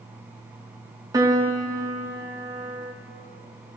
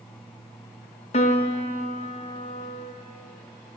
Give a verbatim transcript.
(no speech)